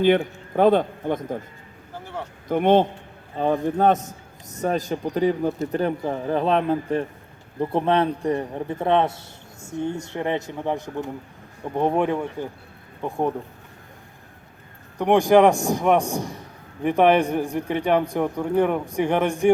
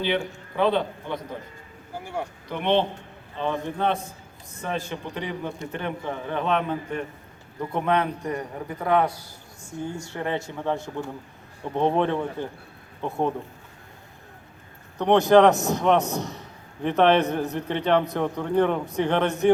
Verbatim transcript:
Правда, Олег Анатолійович? Не важко. Тому від нас все, що потрібно, підтримка, регламенти, документи, арбітраж, всі інші речі ми далі будемо обговорювати по ходу. Тому ще раз вас вітаю з відкриттям цього турніру. Всіх гараздів.